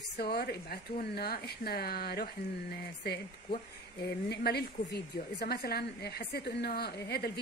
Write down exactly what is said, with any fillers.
صار ابعتوا لنا، احنا راح نساعدكم، بنعمل لكم فيديو. اذا مثلا حسيتوا انه هذا الفيديو